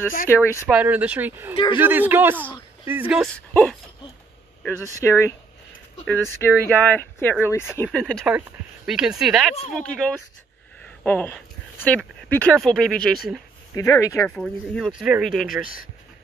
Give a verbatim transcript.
There's a scary spider in the tree. There's There's these ghosts. Dog. These ghosts. Oh, there's a scary. There's a scary guy. Can't really see him in the dark, but you can see that spooky ghost. Oh, stay. Be careful, baby Jason. Be very careful. He, he looks very dangerous.